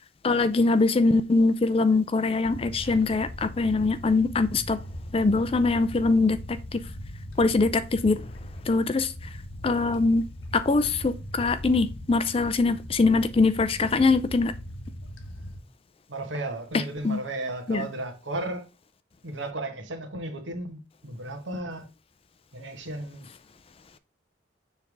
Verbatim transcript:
Eh, lagi ngabisin film Korea yang action kayak apa ya namanya Un- Unstoppable sama yang film detektif polisi detektif gitu. Terus em, aku suka ini Marvel Cine- Cinematic Universe. Kakaknya ngikutin nggak? Marvel, aku Eh, ngikutin Marvel. Kalau ya. drakor, drakor yang action aku ngikutin beberapa yang action.